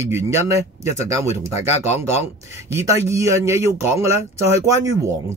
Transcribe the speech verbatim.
原因呢，一陣間會同大家講講。而第二樣嘢要講嘅呢，就係關於黃